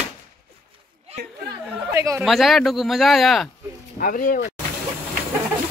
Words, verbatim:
मजा आया डुगू, मजा आया। अब